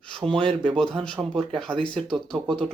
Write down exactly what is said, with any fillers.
সময়ের ব্যবধান সম্পর্কে হাদিসের তথ্য কতটুকু?